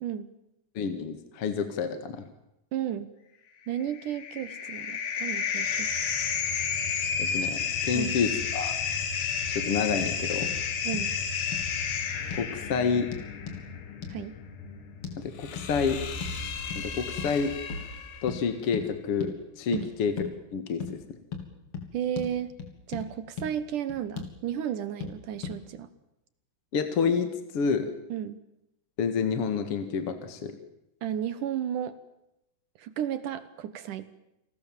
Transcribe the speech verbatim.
うん。ついに配属されたかな。うん。何研究室なの？どんな研究室？えっとね、研究室はちょっと長いんだけど、うん、国際、はい。待って、国際、国際都市計画、地域計画研究室ですね。へえ、じゃあ国際系なんだ。日本じゃないの、対象地は。いや、と言いつつ、うん、全然日本の研究ばっかしてる。あ、日本も含めた国際。